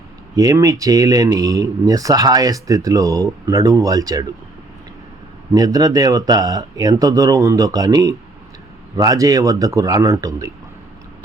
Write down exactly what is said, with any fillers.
ఏమీ చేయలేని నిస్సహాయ స్థితిలో నడుము వాల్చాడు. నిద్రదేవత ఎంత దూరం ఉందో కానీ రాజయ్య వద్దకు రానంటుంది.